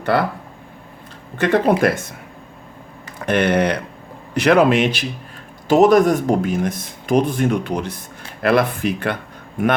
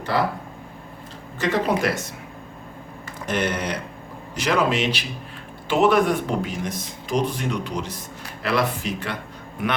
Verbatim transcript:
tá? O que que acontece? É, geralmente, todas as bobinas, todos os indutores, ela fica na